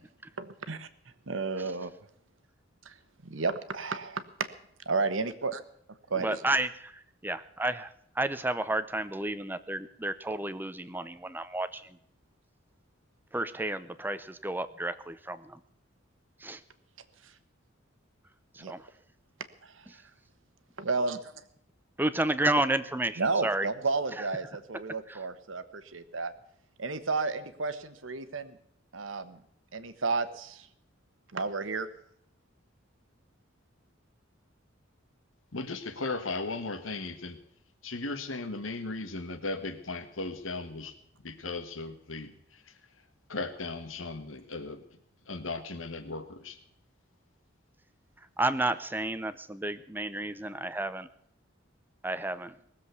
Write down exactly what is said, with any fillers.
Uh, yep. All righty. Any questions? Go ahead. But I, yeah, I, I just have a hard time believing that they're they're totally losing money when I'm watching firsthand the prices go up directly from them. So, well, boots on the ground information. No, sorry. Don't apologize. That's what we look for. So I appreciate that. Any thought? Any questions for Ethan? Um, any thoughts while we're here? Well, just to clarify one more thing, Ethan. So you're saying the main reason that that big plant closed down was because of the crackdowns on the uh, undocumented workers? I'm not saying that's the big main reason. I haven't, I haven't